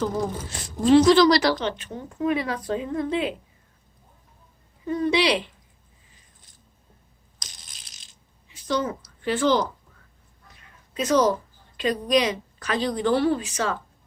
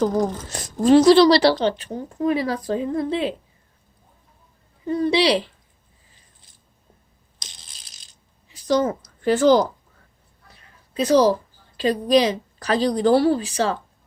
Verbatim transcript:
또 문구점에다가 정품을 내놨어 했는데 했는데 했어. 그래서 그래서 결국엔 가격이 너무 비싸.